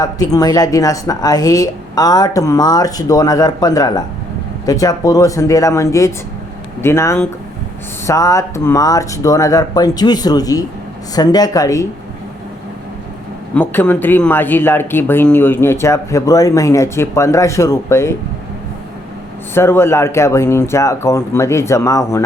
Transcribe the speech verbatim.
जागतिक महिला दिन असणार आहे आठ मार्च दोन हजार पंधराला. त्याच्या पूर्वसंध्येला म्हणजेच दिनांक सात मार्च दोन हजार पंचवीस रोजी संध्याकाळी मुख्यमंत्री माझी लाडकी बहीण योजनेच्या फेब्रुवारी महिन्याचे पंधराशे रुपये सर्व लाडक्या बहिणींच्या अकाउंटमध्ये जमा होणार.